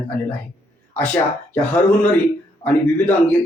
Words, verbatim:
आलेला आहे. अशा या हरहुन्नरी आणि विविधांगी